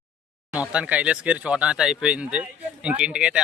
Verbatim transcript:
మొత్తానికి కైలాసగిరి చూడడం అయితే అయిపోయింది. ఇంకింటికైతే